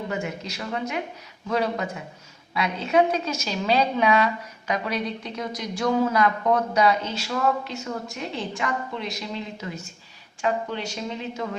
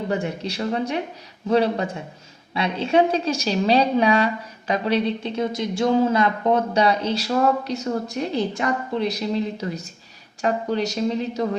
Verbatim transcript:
বাজার, কিশোরগঞ্জের ভৈরব বাজার। আর এখান থেকে সেই মেঘনা, তারপরে এদিক থেকে হচ্ছে যমুনা, পদ্মা, এই সব কিছু হচ্ছে এই চাঁদপুরে এসে মিলিত হয়েছে। চাঁদপুরে এসে মিলিত হয়ে